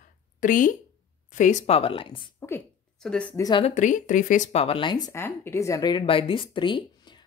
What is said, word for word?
three phase power lines. Okay, so this these are the three three phase power lines, and it is generated by these three